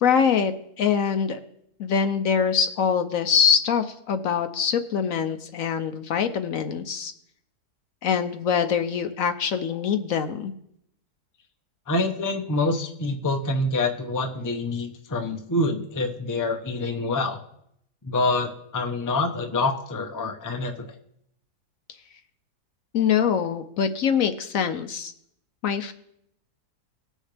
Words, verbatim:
Right. And then there's all this stuff about supplements and vitamins and whether you actually need them. I think most people can get what they need from food if they're eating well, but I'm not a doctor or anything. No, but you make sense. My